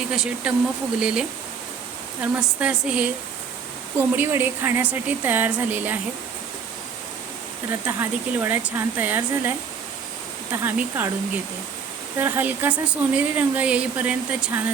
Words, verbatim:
कसे टम्म फुगलेले, तर मस्त असे हे कोंबडी वडे खाण्यासाठी तयार झालेले आहेत. तर आता हा देखील वडा छान तयार झाला आहे. आता हा मी काढून घेते. तर हलकासा सोनेरी रंग येईपर्यंत छान